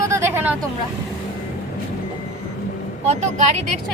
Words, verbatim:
তো দেখে নাও তোমরা কত গাড়ি দেখছো।